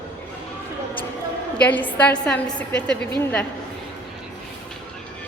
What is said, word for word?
Gel istersen bisiklete bir bin de.